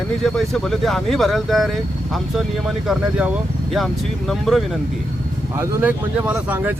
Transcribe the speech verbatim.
त्यांनी जे पैसे भरले ते आम्ही भरायला तयार आहे. आमचं नियमाने करण्यात यावं ही आमची नम्र विनंती आहे. अजून एक म्हणजे मला सांगायचं